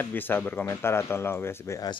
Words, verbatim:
bisa berkomentar atau lewat W S B A